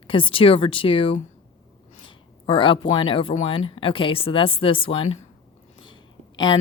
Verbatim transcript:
because two over two, or up one over one. Okay, so that's this one.